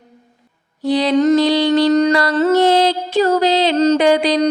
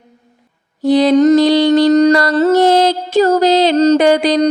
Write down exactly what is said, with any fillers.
എന്നിൽ നിന്നങ്ങേക്കു വേണ്ടതെൻ